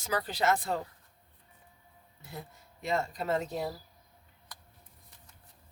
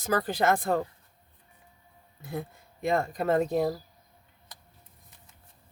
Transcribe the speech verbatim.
Smirkish asshole. Yeah, come out again.